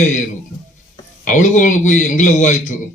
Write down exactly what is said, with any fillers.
ಏನು ಅವಳಿಗೂ ಅವಳಿಗೂ ಹೆಂಗ್ ಲವ್ ಆಯ್ತು.